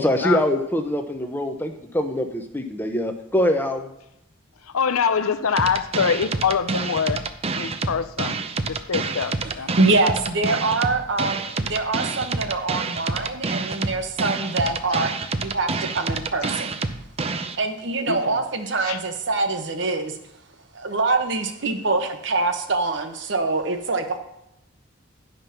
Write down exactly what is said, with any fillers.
So she always pulling up in the room. Thank you for coming up and speaking there. Yeah. Go ahead, Howard. Oh, no, I was just going to ask her if all of them were in person, the state stuff. Yes, there are, um, there are some that are online, and then there's some that are, you have to come in person. And, you know, oftentimes, as sad as it is, a lot of these people have passed on, so it's like